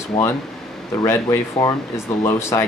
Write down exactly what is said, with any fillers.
one, the red waveform is the low side